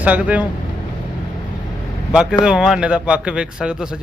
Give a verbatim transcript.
ਸਕਦੇ ਹੋ। ਬਾਕੀ ਦੇ ਹਵਾਨੇ ਦਾ ਪੱਕ ਵੇਖ ਸਕਦੇ ਹੋ।